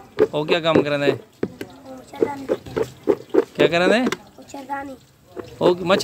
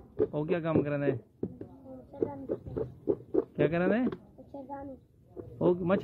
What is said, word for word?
वो क्या काम करना है? क्या करना है? वो